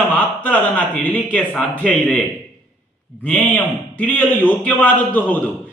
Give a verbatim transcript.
ಮಾತ್ರ ಅದನ್ನು ತಿಳಿಲಿಕ್ಕೆ ಸಾಧ್ಯ ಇದೆ. ಜ್ಞೇಯಂ ತಿಳಿಯಲು ಯೋಗ್ಯವಾದದ್ದು ಹೌದು,